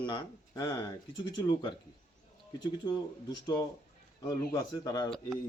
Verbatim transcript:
না, হ্যাঁ কিছু কিছু লোক আর কি, কিছু কিছু দুষ্ট লোক আছে, তারা এই